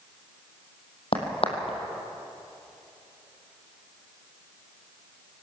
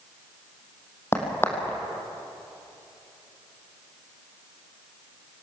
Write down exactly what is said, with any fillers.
(no speech)